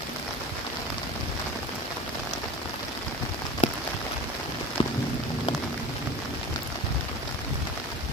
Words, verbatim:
(no speech)